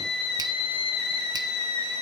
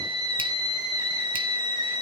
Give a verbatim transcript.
(no speech)